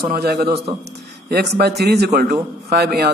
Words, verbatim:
हो जाएगा दोस्तों। X by three is equal to five यहाँ